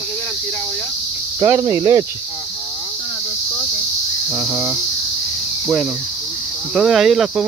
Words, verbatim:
que hubieran tirado ya. Carne y leche. Ajá. Son las dos cosas. Ajá. Bueno, entonces ahí las podemos